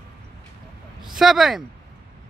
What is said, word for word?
seven